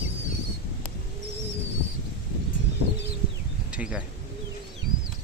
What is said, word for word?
ठीक आहे.